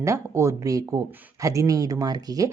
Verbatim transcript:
ಓದಬೇಕು. ಹದಿನೈದು ಮಾರ್ಕಿಗೆ